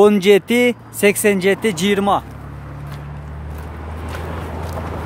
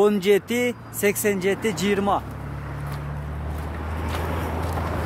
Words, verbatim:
o'n yetti sakson yetti yigirma.